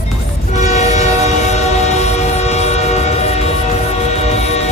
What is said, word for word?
(no speech)